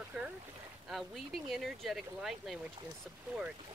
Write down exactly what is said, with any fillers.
worker, uh, weaving energetic light language in support